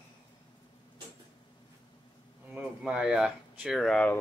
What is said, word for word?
Move my uh, chair out of the